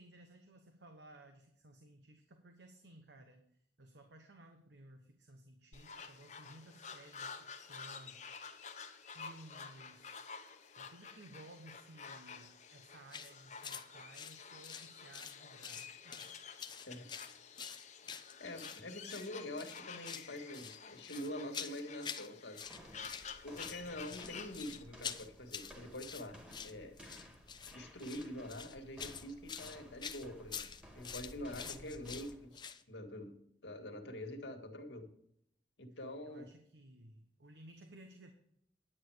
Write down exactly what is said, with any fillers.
É interessante você falar de ficção científica, porque assim, cara, eu sou apaixonado por ficção científica, eu gosto de muitas séries de ficção, filmes, tudo que envolve esse, essa área de sci-fi, eu sou viciado, né? É, é ficção muito legal, eu acho que também faz, estimula a nossa imaginação, sabe? Porque não tem limite do que o cara pode fazer, ele pode, sei lá, é, destruir, ignorar as leis da física e tá, tá de boa, por exemplo. Ele pode ignorar qualquer lei da, da, da natureza e tá, tá tranquilo. Então... Eu acho que o limite é criatividade.